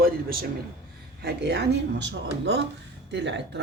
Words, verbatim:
وادي البشاميل. حاجه يعني ما شاء الله طلعت